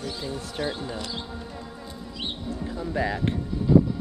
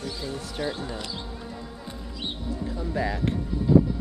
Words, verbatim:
Everything's starting to come back.